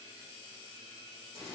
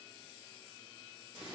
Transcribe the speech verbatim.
(no speech)